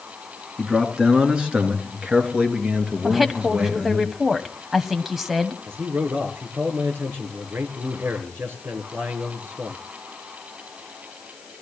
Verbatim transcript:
He dropped down on his stomach and carefully began to work headquarters his way with a report, I think you said. As he rode off, he called my attention to a great blue heron just then flying over the swamp.